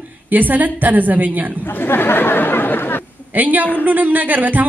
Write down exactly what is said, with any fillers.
የሰለጠነ ዘበኛ ነው እኛ ሁሉንም ነገር